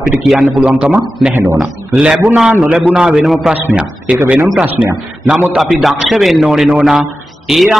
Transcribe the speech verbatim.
අපිට කියන්න පුළුවන් කම නැහැ නෝනා. ලැබුණා නොලැබුණා වෙනම ප්‍රශ්නයක්. ඒක වෙනම ප්‍රශ්නයක්. නමුත් අපි දක්ෂ වෙන්න ඕනේ නෝනා ඒ